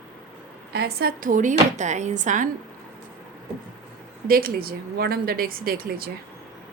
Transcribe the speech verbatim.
ऐसा थोड़ी होता है इंसान। देख लीजिए, बॉटम द डेस्क देख लीजिए।